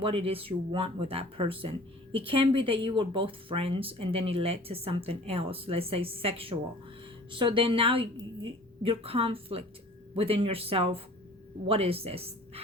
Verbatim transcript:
what it is you want with that person. It can be that you were both friends and then it led to something else, let's say sexual. So then now you, your conflict within yourself, what is this?